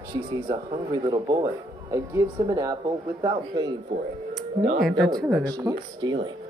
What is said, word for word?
She sees a hungry little boy and gives him an apple without paying for it, not knowing that she is stealing.